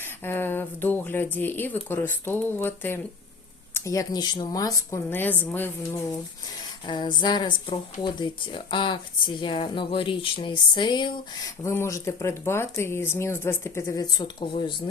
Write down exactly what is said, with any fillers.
в догляді і використовувати як нічну маску незмивну. Зараз проходить акція «Новорічний сейл». Ви можете придбати з мінус двадцять п'ять відсотків знижкою